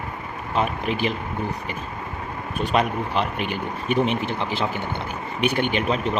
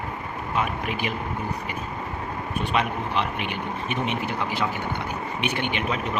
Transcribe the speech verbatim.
और radial groove कहते हैं। सो स्पाइरल ग्रूव और रेडियल ग्रूव ये दो मेन फीचर आपके शाफ्ट के अंदर नजर आते हैं। बेसिकली डेल्टॉइड जो